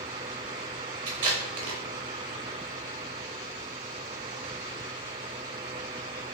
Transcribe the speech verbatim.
(no speech)